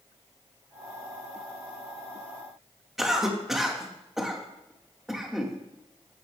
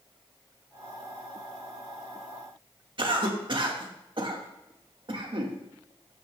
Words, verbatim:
(no speech)